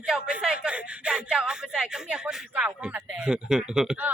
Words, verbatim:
เจ้าไปใส่กับอย่างเจ้าเอาไปใส่กับเมียคนที่เก่าของน่ะแต่